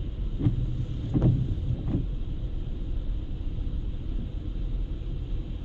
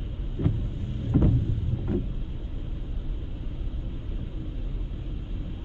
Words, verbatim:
(no speech)